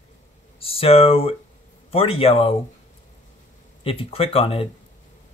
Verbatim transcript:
So for the yellow, if you click on it,